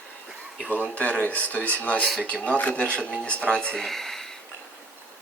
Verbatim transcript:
і волонтери сто вісімнадцятої кімнати держадміністрації